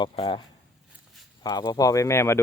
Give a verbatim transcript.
พาพาพ่อพ่อแม่แม่มาดู